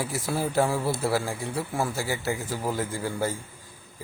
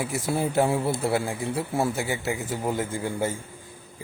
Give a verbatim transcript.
কিছু না, ওটা আমি বলতে পারি না, কিন্তু মন থেকে একটা কিছু বলে দিবেন ভাই।